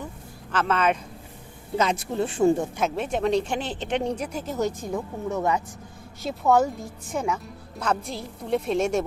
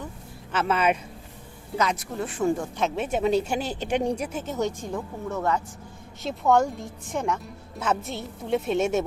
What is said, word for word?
আমার গাছগুলো সুন্দর থাকবে। যেমন এখানে এটা নিজে থেকে হয়েছিল কুমড়ো গাছ, সে ফল দিচ্ছে না, ভাবছি তুলে ফেলে দেব।